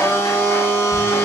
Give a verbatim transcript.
(no speech)